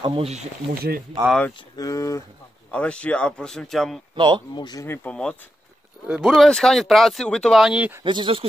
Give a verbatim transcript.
A můžeš, můžeš, a, uh, Aleši, a prosím tě, no? Můžeš mi pomoct? Budeme schánět práci, ubytování, nejdřív